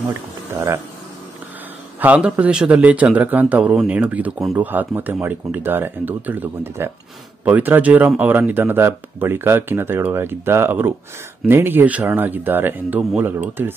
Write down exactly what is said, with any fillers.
ಮಾಡಿಕೊಂಡಿದ್ದಾರೆ. ಆಂಧ್ರಪ್ರದೇಶದಲ್ಲಿ ಚಂದ್ರಕಾಂತ್ ಅವರು ನೇಣು ಬಿಗಿದುಕೊಂಡು ಆತ್ಮಹತ್ಯೆ ಮಾಡಿಕೊಂಡಿದ್ದಾರೆ ಎಂದು ತಿಳಿದುಬಂದಿದೆ. ಪವಿತ್ರ ಜಯರಾಮ್ ಅವರ ನಿಧನದ ಬಳಿಕ ಖಿನ್ನತೆಗೊಳಗಾಗಿದ್ದ ಅವರು ನೇಣಿಗೆ ಶರಣಾಗಿದ್ದಾರೆ ಎಂದು ಮೂಲಗಳು ತಿಳಿಸಿವೆ.